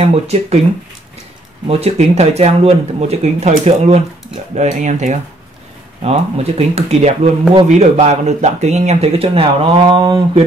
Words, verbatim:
một chiếc kính, một chiếc kính thời trang luôn, một chiếc kính thời thượng luôn. Đây anh em thấy không? Đó, một chiếc kính cực kỳ đẹp luôn. Mua ví đổi bài còn được tặng kính, anh em thấy cái chỗ nào nó khuyến